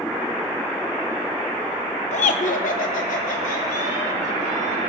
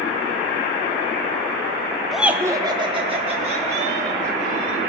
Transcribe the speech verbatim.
(no speech)